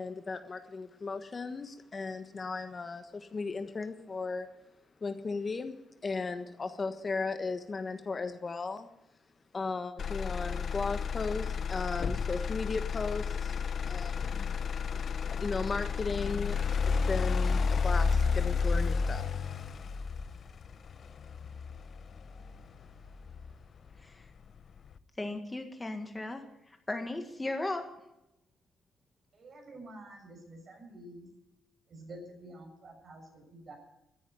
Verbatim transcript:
and event marketing and promotions, and now I'm a social media intern for the Wing community. And also Sarah is my mentor as well, um, working on blog posts, um, social media posts, um, email marketing. It's been a blast getting to learn new stuff. Thank you, Kendra. Ernice, you're up. Hey everyone, this is Miss Ernice. It's good to be on Clubhouse with you guys.